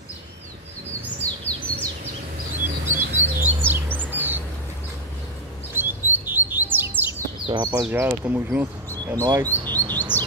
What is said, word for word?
Rapaziada, tamo junto, é nóis.